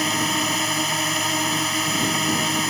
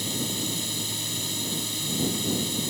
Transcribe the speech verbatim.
(no speech)